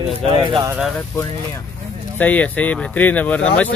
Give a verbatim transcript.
हरारत पूर्णिया सही है, सही है, बेहतरीन है।